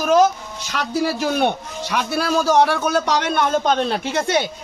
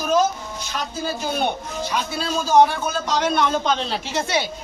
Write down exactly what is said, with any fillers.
সাত দিনের জন্য সাত দিনের মধ্যে অর্ডার করলে পাবেন, না হলে পাবেন না, ঠিক আছে।